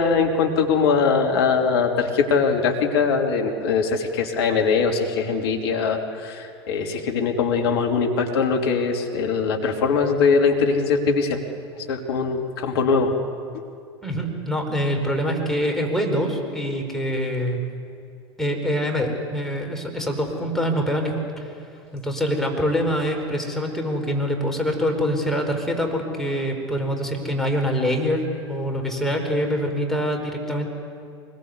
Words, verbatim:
En cuanto como a, a tarjeta gráfica, eh, o sea, si es que es A M D o si es que es Nvidia, eh, si es que tiene como digamos algún impacto en lo que es el- la performance de la inteligencia artificial. Eso es como un campo nuevo. Ujú. No, eh, el problema es que es Windows y que eh, es A M D. Eh, eso- esas dos juntas no pegan igual. Entonces el gran problema es precisamente como que no le puedo sacar todo el potencial a la tarjeta porque podríamos decir que no hay una layer o lo que sea que me permita directamente